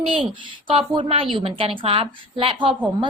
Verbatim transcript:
นิ่งก็พูดมากอยู่เหมือนกันครับและพอผม